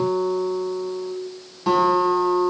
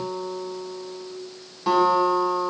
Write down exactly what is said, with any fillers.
(no speech)